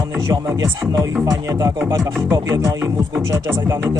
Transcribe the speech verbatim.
Ziomek jest, no i fajnie tak opaka. Kopię w moim mózgu, przeczesaj dany